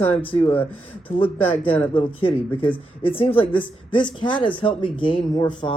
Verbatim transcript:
time to uh, to look back down at little Kitty, because it seems like this this cat has helped me gain more followers.